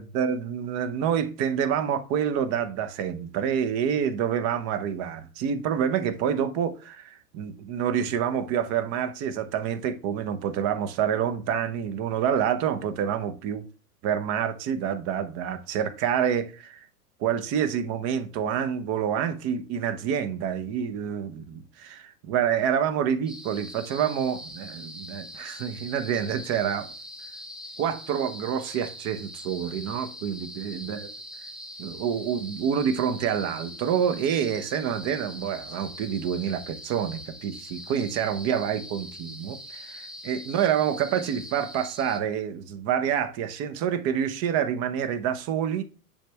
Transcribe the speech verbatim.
Da- Noi tendevamo a quello da, da sempre e dovevamo arrivarci. Il problema è che poi dopo mh, non riuscivamo più a fermarci esattamente come non potevamo stare lontani l'uno dall'altro, non potevamo più fermarci da, da- da cercare qualsiasi momento, angolo, anche in azienda. Il- guarda, eravamo ridicoli, facevamo eh, eh, in azienda c'era quattro grossi ascensori, no? Quindi eh, beh, u- u- uno di fronte all'altro e essendo un'azienda, boh, eravamo più di duemila persone, capisci? Quindi c'era un via vai continuo e noi eravamo capaci di far passare svariati ascensori per riuscire a rimanere da soli